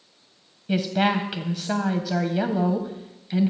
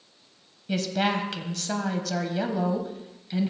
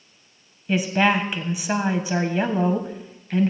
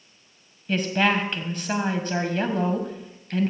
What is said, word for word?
His back and sides are yellow and